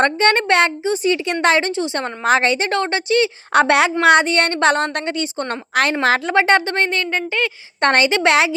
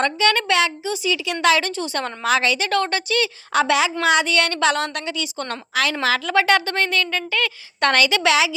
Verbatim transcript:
దొరకగానే bag seat కింద తాగడం చూసామన్నమాట. మాకైతే డౌట్ వచ్చి ఆ బ్యాగ్ మాది అని బలవంతంగా తీసుకున్నాం. ఆయన మాటలు బట్టి అర్థమైంది ఏంటంటే తనైతే బ్యాగ్